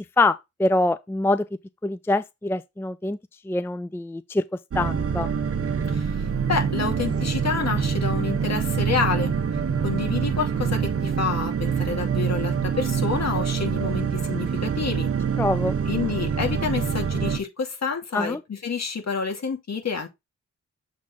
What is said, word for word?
Si fa, però in modo che i piccoli gesti restino autentici e non di circostanza. Beh, l'autenticità nasce da un interesse reale. Condividi qualcosa che ti fa pensare davvero all'altra persona o scegli momenti significativi. Ci provo. Quindi evita messaggi di circostanza e Ah-ah. preferisci parole sentite